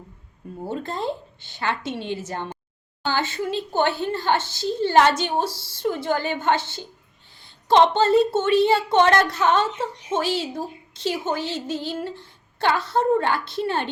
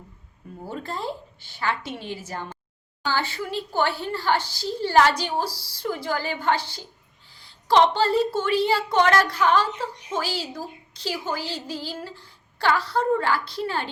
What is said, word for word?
মোর গায়ে শাটিনের জামা। মা শুনি কহেন হাসি, লাজে অশ্রু জলে ভাসি, কপালে করিয়া করাঘাত, হই দুঃখী হই দিন, কাহারও রাখি না